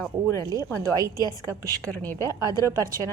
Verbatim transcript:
ಊರಲ್ಲಿ ಒಂದು ಐತಿಹಾಸಿಕ ಪುಷ್ಕರಣಿ ಇದೆ. ಅದರ ಪರಿಚಯನ